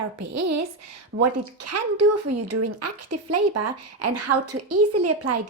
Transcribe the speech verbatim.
therapy is, what it can do for you during active labor, and how to easily apply